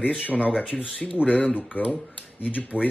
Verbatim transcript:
Pressionar o gatilho segurando o cão e depois